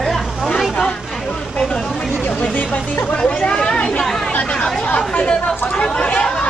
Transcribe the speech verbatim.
ไม่ก็ไปเหมือนไม่เดี๋ยวไปดีไปดีไม่ได้ไปเดินเอาช็อตไปเดินเอาช็อต